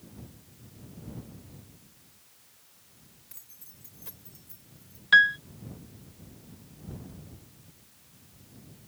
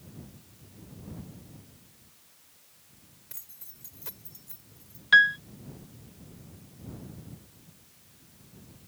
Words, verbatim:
(no speech)